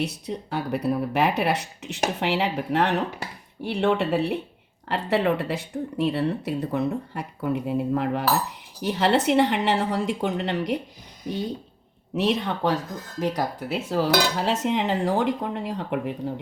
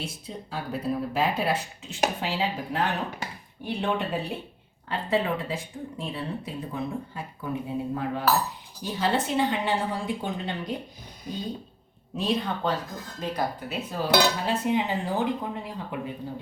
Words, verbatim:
ಇಷ್ಟು ಆಗಬೇಕು ನಮಗೆ ಬ್ಯಾಟರ್ ಅಷ್ಟು ಇಷ್ಟು ಫೈನ್ ಆಗಬೇಕು. ನಾನು ಈ ಲೋಟದಲ್ಲಿ ಅರ್ಧ ಲೋಟದಷ್ಟು ನೀರನ್ನು ತೆಗೆದುಕೊಂಡು ಹಾಕಿಕೊಂಡಿದ್ದೇನೆ. ಇದು ಮಾಡುವಾಗ ಈ ಹಲಸಿನ ಹಣ್ಣನ್ನು ಹೊಂದಿಕೊಂಡು ನಮಗೆ ಈ ನೀರು ಹಾಕುವಂಥದ್ದು ಬೇಕಾಗ್ತದೆ. ಸೊ ಹಲಸಿನ ಹಣ್ಣನ್ನು ನೋಡಿಕೊಂಡು ನೀವು ಹಾಕ್ಕೊಳ್ಬೇಕು. ನೋಡಿ